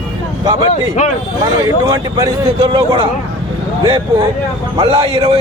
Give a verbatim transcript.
కాబట్టి మనం ఎటువంటి పరిస్థితుల్లో కూడా రేపు మళ్ళా ఇరవై